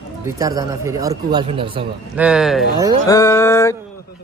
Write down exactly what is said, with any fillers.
दुई चारजना फेरि अर्को गर्लफ्रेन्डहरूसँग